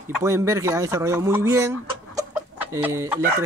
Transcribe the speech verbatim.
y pueden ver que ha desarrollado muy bien. Eh, le ha